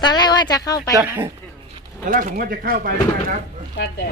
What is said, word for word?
ตอนแรกว่าจะเข้าไปนะตอนแรกผมก็จะเข้าไปนะครับ